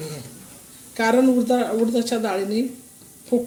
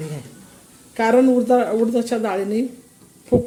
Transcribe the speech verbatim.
कारण उडदा उडदाच्या डाळीने खूप